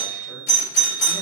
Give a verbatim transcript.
(no speech)